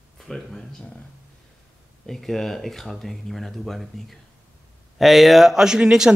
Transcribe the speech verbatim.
Volledig mee eens. Ja. Ik, uh, ik ga ook denk ik niet meer naar Dubai met Nick. Hey, uh, als jullie niks aan